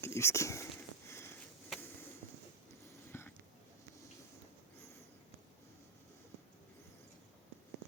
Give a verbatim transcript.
Київський.